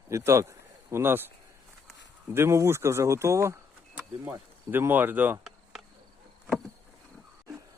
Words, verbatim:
І так, у нас димовушка вже готова. Димар. Димар, да.